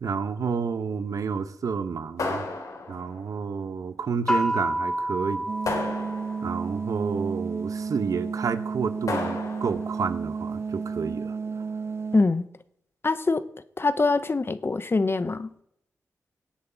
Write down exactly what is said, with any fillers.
然后没有色盲，然后空间感还可以，然后视野开阔度够宽的话就可以了。嗯，他是他都要去美国训练吗？